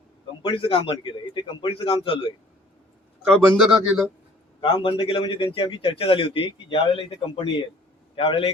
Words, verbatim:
कंपनीचं काम बंद केलं. इथे कंपनीचं काम चालू आहे. का बंद का केलं? काम बंद केलं म्हणजे त्यांची आमची चर्चा झाली होती की ज्या वेळेला इथे कंपनी येईल त्यावेळेला